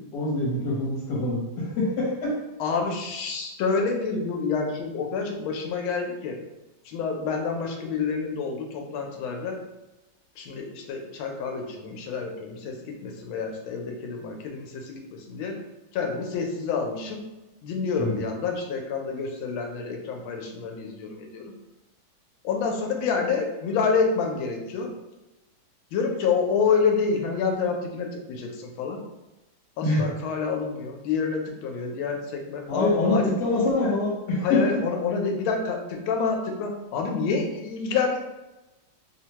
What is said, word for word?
Oğuz Bey mikrofonunuz kapalı. Abi şöyle bir dur yani çünkü o kadar çok başıma geldi ki. Şimdi benden başka birilerinin de olduğu toplantılarda şimdi işte çay kahve içiyorum, bir şeyler yapıyorum, ses gitmesin veya işte evde kedim var, kedimin sesi gitmesin diye kendimi sessize almışım. Dinliyorum bir yandan işte ekranda gösterilenleri, ekran paylaşımlarını izliyorum, ediyorum. Ondan sonra bir yerde müdahale etmem gerekiyor. Diyorum ki o, o öyle değil, hani yan taraftakine tıklayacaksın falan. Asla kale alınmıyor. Diğerine tıklanıyor. Diğer sekme. Abi ona tıklamasana falan. Hayır hayır ona, ona değil. Bir dakika tıklama tıklama. Abi niye ilgilen?